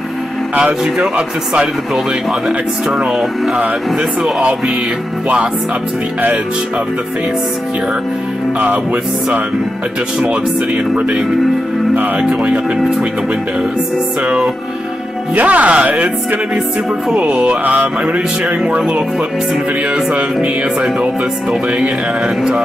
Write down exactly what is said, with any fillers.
As you go up the side of the building on the external, uh, this will all be glass up to the edge of the face here, uh, with some additional obsidian ribbing uh, going up in between the windows. So, yeah, it's going to be super cool. Um, I'm going to be sharing more little clips and videos of me as I build this building, and uh,